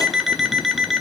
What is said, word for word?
(no speech)